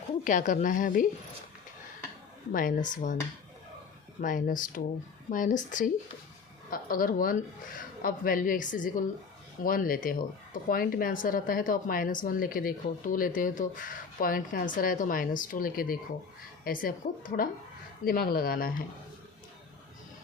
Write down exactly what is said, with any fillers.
तो क्या करना है अभी, minus one, minus two, minus three. अगर वन आप value x is equal one लेते हो तो पॉइंट में आंसर आता है तो आप माइनस वन लेके देखो, टू लेते हो तो पॉइंट में आंसर आए तो माइनस टू लेके देखो। ऐसे आपको थोड़ा दिमाग लगाना है।